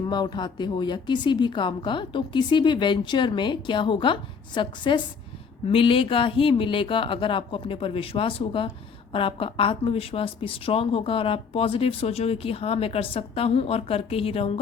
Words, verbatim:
जिम्मा उठाते हो या किसी भी काम का, तो किसी भी वेंचर में क्या होगा, सक्सेस मिलेगा ही मिलेगा अगर आपको अपने पर विश्वास होगा और आपका आत्मविश्वास भी स्ट्रांग होगा और आप पॉजिटिव सोचोगे कि हाँ मैं कर सकता हूँ और करके ही रहूँगा।